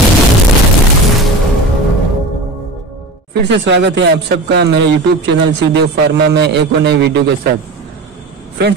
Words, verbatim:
फिर से स्वागत है आप सबका मेरे यूट्यूब चैनल श्रीदेव फार्मा में एक और नई वीडियो के साथ। फ्रेंड्स,